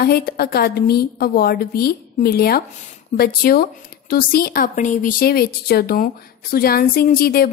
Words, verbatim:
ਸਾਹਿਤ ਅਕਾਦਮੀ ਅਵਾਰਡ ਵੀ ਮਿਲਿਆ। ਬੱਚਿਓ, ਤੁਸੀਂ ਆਪਣੇ ਵਿਸ਼ੇ ਵਿੱਚ ਜਦੋਂ ਸੁਜਾਨ ਸਿੰਘ ਜੀ ਦੇ